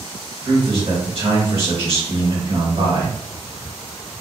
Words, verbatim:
Proof is that the time for such a scheme had gone by.